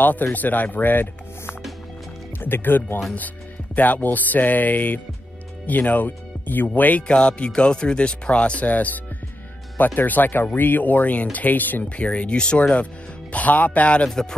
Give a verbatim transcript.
authors that I've read, the good ones, that will say, you know, you wake up, you go through this process, but there's like a reorientation period. You sort of pop out of the